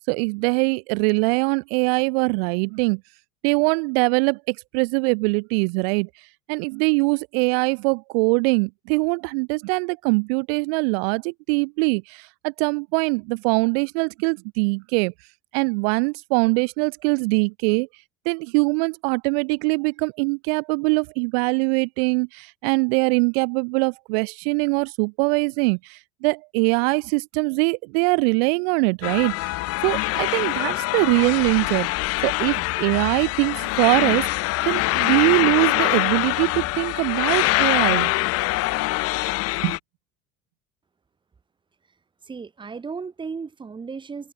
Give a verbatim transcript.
So if they rely on A I for writing, they won't develop expressive abilities, right? And if they use A I for coding, they won't understand the computational logic deeply. At some point, the foundational skills decay. And once foundational skills decay, then humans automatically become incapable of evaluating, and they are incapable of questioning or supervising the A I systems. They, they are relying on it, right? So I think that's the real danger. So if A I thinks for us, then we lose the ability to think about A I. See, I don't think foundations